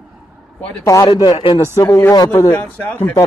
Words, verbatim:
Quite a fought in the in the Civil War for the Confederate.